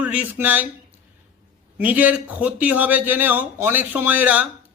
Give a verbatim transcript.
risk নেয়, নিজের ক্ষতি হবে জেনেও অনেক সময় এরা